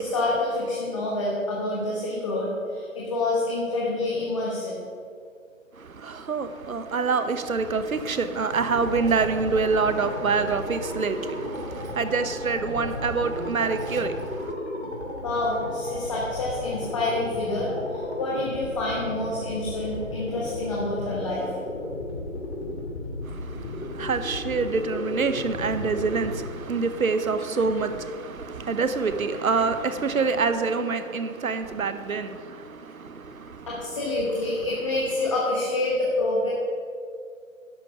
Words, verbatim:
historical fiction novel about the Silk Road. It was incredibly immersive. Oh, uh, I love historical fiction. Uh, I have been diving into a lot of biographies lately. I just read one about Marie Curie. Wow, she's such an inspiring figure. What did you find most inter- interesting about her life? Her sheer determination and resilience in the face of so much adversity, uh, especially as a woman in science back then. Absolutely, it makes you appreciate the progress